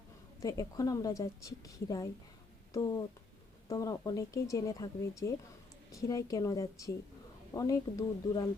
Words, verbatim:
তো এখন আমরা যাচ্ছি ক্ষীরাই। তো তোমরা অনেকেই জেনে থাকবে যে ক্ষীরাই কেন যাচ্ছি। অনেক দূর দূরান্ত